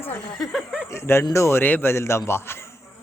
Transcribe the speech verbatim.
ரெண்டும் ஒரே பதில் தான்பா.